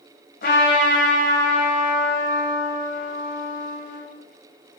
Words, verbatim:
(no speech)